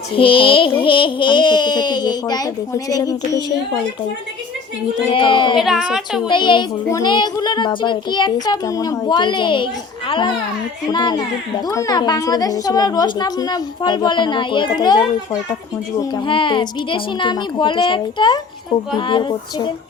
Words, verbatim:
হে হে হে যে ফলটা দেখেছিলাম এটা তো সেই ফলটাই ভিতরে এই ফোনে এগুলোর হচ্ছে কি একটা বলে না না দূর না বাংলাদেশে সবাই রোশনা ফল বলে না এগুলো ওই ফলটা খুঁজবো কেমন টেস্ট বিদেশি নামই বলে একটা খুব ভিডিও করছে